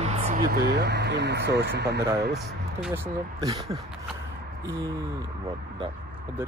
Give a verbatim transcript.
esse vídeo им все очень понравилось, конечно же. И вот, да, подарю